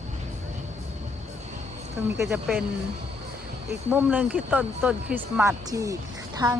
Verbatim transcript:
ตรงนี้ก็จะเป็นอีกมุมหนึ่งคือต้นต้นคริสต์มาสที่ทาง